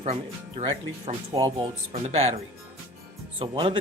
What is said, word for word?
from directly from twelve volts from the battery. So one of the